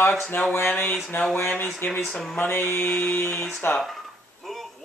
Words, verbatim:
No whammies, no whammies, give me some money. Stop.